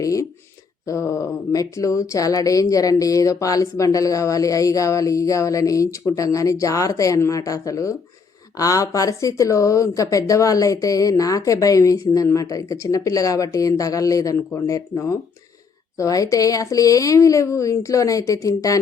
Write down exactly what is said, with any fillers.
So మెట్లు చాలా danger అండి. ఏదో పాలిస్ బండలు కావాలి, అవి కావాలి, ఇవి కావాలని వేయించుకుంటాం కానీ జారుతాయి అన్నమాట. అసలు ఆ పరిస్థితిలో ఇంకా పెద్దవాళ్ళు అయితే నాకే భయం వేసిందనమాట. ఇంకా చిన్నపిల్ల కాబట్టి ఏం తగలలేదు అనుకోండి ఎట్నో. సో అయితే అసలు ఏమీ లేవు ఇంట్లోనైతే తింటాను